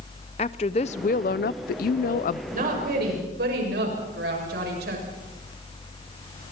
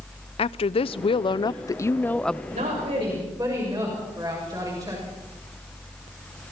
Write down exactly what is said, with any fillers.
After this, we'll learn enough that you know a Not pity, but enough, growled Johnny Chuck.